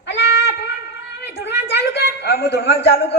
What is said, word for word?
અલા ટોન હવે ધોણવાન ચાલુ કર. આ હું ધોણવાન ચાલુ કર.